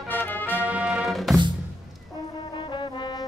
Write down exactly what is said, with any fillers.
(no speech)